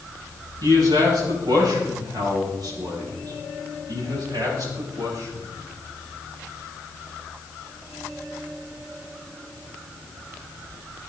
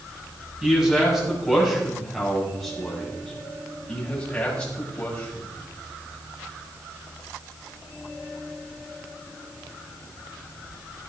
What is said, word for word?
He has asked the question, how old the slave is. He has asked the question.